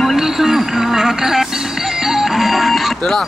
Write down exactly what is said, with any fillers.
对了。